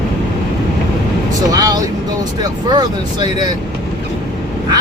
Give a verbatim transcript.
So I'll even go a step further and say that